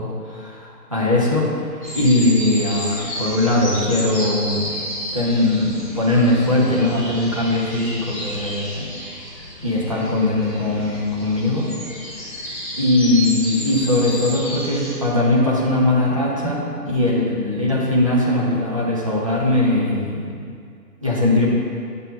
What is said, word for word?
a eso y uh, por un lado quiero ten, ponerme fuerte, ¿no? Hacer un cambio físico que, y estar contento con, conmigo y, y sobre todo porque para, también pasé una mala racha y el ir al gimnasio me ayudaba a desahogarme y, y a sentir